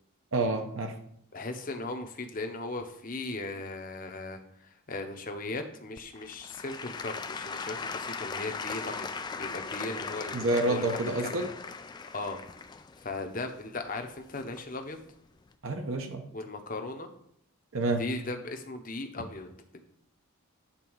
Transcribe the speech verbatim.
اه عارف. بحس ان هو مفيد لان هو فيه آه، آه، نشويات، مش مش سيمبل كارب، مش النشويات البسيطة اللي هي تقيلة، لا بيبقى فيه اللي هو زي الرده الكربوهيدرات وكده الكاملة. قصدك؟ اه. فده لا، عارف انت العيش الابيض عارف يا باشا. والمكرونة، دي تمام. ده اسمه دقيق ابيض.